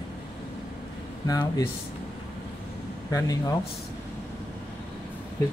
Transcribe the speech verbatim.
Now it's running off.